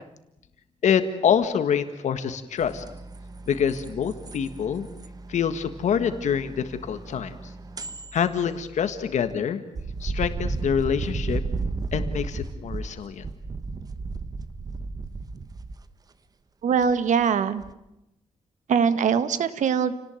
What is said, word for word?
It also reinforces trust because both people feel supported during difficult times. Handling stress together strengthens the relationship and makes it more resilient. Well, yeah. And I also feel